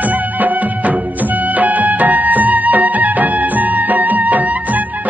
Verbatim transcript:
(no speech)